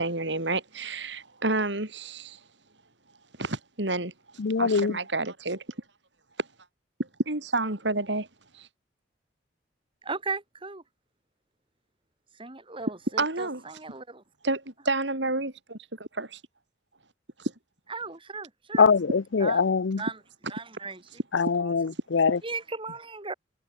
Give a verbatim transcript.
saying your name right. Um, and then I'll share my gratitude and song for the day. Okay, cool. Sing it, little sister. Oh no, Sing it, little. D- Donna Marie's supposed to go first. Oh, sure, sure. Oh, okay. Uh, um, Donna, Donna Marie. I have gratitude. Yeah, come on in, girl.